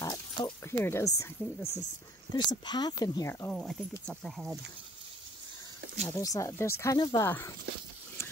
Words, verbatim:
Uh, oh, here it is. I think this is, there's a path in here. Oh, I think it's up ahead. Yeah, there's a, there's kind of a,